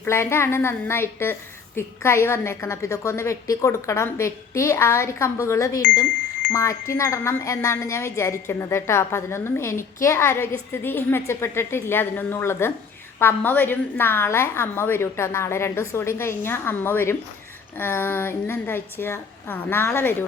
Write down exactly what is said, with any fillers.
Plant ആണ് നന്നായിട്ട് തിക്കായി വന്നേക്കുന്നത്. അപ്പോൾ ഇതൊക്കെ ഒന്ന് വെട്ടി കൊടുക്കണം. വെട്ടി ആ ഒരു കമ്പുകൾ വീണ്ടും മാറ്റി നടണം എന്നാണ് ഞാൻ വിചാരിക്കുന്നത് കേട്ടോ. അപ്പോൾ അതിനൊന്നും എനിക്ക് ആരോഗ്യസ്ഥിതി മെച്ചപ്പെട്ടിട്ടില്ല അതിനൊന്നും ഉള്ളത്. അപ്പം അമ്മ വരും നാളെ, അമ്മ വരും കേട്ടോ. നാളെ രണ്ട് ദിവസം കൂടിയും കഴിഞ്ഞാൽ അമ്മ വരും. ഇന്നെന്താ വെച്ചാൽ ആ നാളെ വരും.